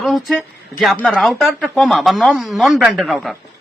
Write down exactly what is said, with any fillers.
হচ্ছে যে আপনার রাউটারটা কমা বা নন নন ব্র্যান্ডেড রাউটার